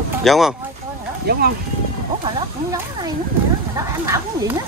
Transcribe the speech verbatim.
Giống không? Giống không? Ủa hồi đó cũng giống hay lắm vậy đó. Hồi đó em bảo cũng vậy á.